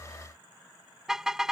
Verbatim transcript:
(no speech)